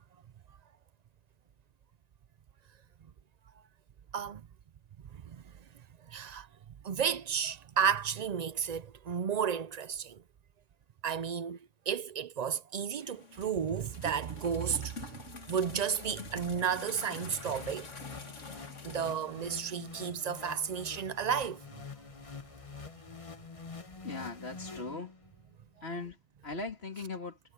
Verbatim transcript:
um, which actually makes it more interesting. I mean, if it was easy to prove that ghost would just be another science topic, the mystery keeps the fascination alive. Yeah, that's true. And I like thinking about